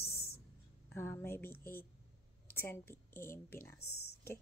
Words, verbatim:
uh, maybe eight ten p m Pinas. Okay.